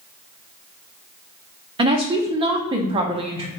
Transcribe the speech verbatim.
And as we've not been properly introduced